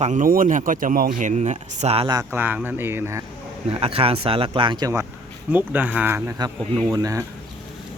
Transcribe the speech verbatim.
ฝั่งนู้นนะก็จะมองเห็นนะศาลากลางนั่นเองนะฮะอาคารศาลากลางจังหวัดมุกดาหารนะครับผมนูนนะฮะ